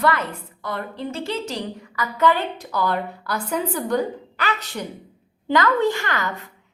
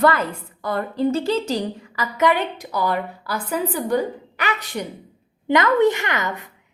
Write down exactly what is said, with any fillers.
vice or indicating a correct or a sensible action. Now we have